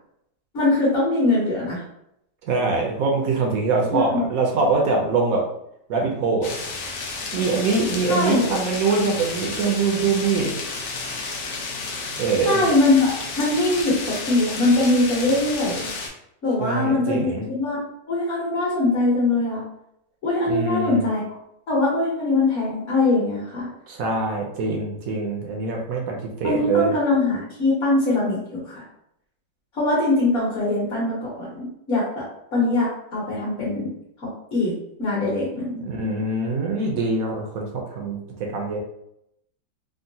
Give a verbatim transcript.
มันคือต้องมีเงินเหลือนะใช่เพราะมันคือทำสิ่งที่เราชอบเราชอบก็จะลงแบบ rabbit hole มีอันนี้มีอันนี้ทำอันนู้นทำอันนี้ทำนู่นนู่นนี่ใช่มันแบบมันไม่ผิดปกติมันจะมีไปเรื่อยๆหรือว่ามันจะมีที่ว่าอุ้ยอันนี้น่าสนใจจังเลยอ่ะอุ้ยอันนี้น่าสนใจแต่ว่าอุ้ยอันนี้มันแพงอะไรอย่างเงี้ยค่ะใช่จริงจริงอันนี้แบบไม่ปฏิเสอันธนี้เลต้นยกำลังหาที่ปั้นเซรามิกอยู่ค่ะเพราะว่าจริงๆตองเคยเรียนปั้นมาก่อนอยากแบบตอนนี้อยากเอาไปทำเป็นฮอบอีกงานเด็กๆหนึ่งอืมดีเราเป็นคนชอบทำกิจกรรมเยอะ